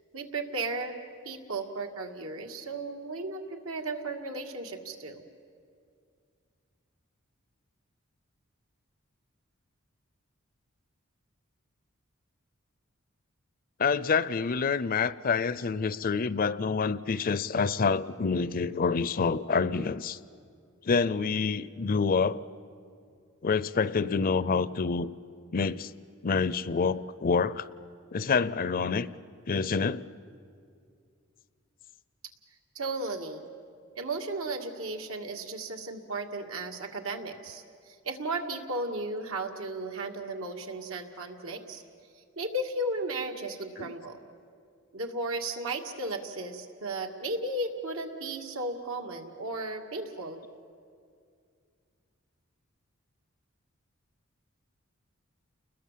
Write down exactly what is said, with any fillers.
We prepare people for careers, so why not prepare them for relationships too? Uh, exactly. We learn math, science, and history, but no one teaches us how to communicate or resolve arguments. Then we grew up, we're expected to know how to make marriage work. work. It's kind of ironic, isn't it? Totally. Emotional education is just as important as academics. If more people knew how to handle emotions and conflicts, maybe fewer marriages would crumble. Divorce might still exist, but maybe it wouldn't be so common or painful.